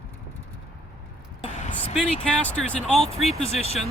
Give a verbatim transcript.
Spinny casters in all three positions.